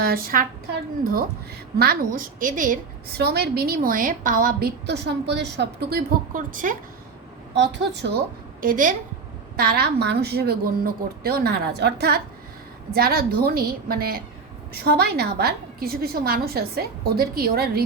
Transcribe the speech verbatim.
স্বার্থান্ধ মানুষ এদের শ্রমের বিনিময়ে পাওয়া বিত্ত সম্পদের সবটুকুই ভোগ করছে, অথচ এদের তারা মানুষ হিসেবে গণ্য করতেও নারাজ। অর্থাৎ যারা ধনী, মানে সবাই না, আবার কিছু কিছু মানুষ আছে ওদের কি ওরা